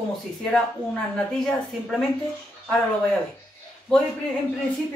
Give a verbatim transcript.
como si hiciera unas natillas simplemente. Ahora lo vais a ver. Voy en principio